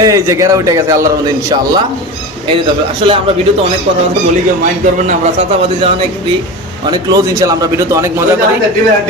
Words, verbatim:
এই যে গেরা উঠে গেছে আল্লাহর মধ্যে ইনশাআল্লাহ। এই তবে আসলে আমরা ভিডিওতে অনেক কথা বলি, কেউ মাইন্ড করবেন না, আমরা চাচাবাদি যা অনেক অনেক ক্লোজ ইনশাআল্লাহ, আমরা ভিডিওতে অনেক মজা করি।